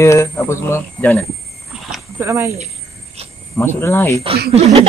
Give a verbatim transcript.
apa semua macam mana? Masuk dalam air. Masuk dalam air.